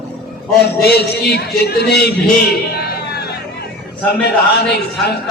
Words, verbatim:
और देश की जितनी भी संवैधानिक संस्था